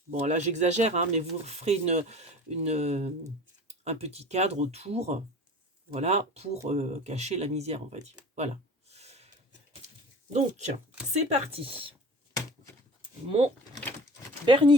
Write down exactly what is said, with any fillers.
Bon là j'exagère, hein, mais vous ferez une une, heu, un petit cadre autour, voilà, pour, heu, cacher la misère, on va dire. Voilà. Donc, c'est parti. Mon vernis.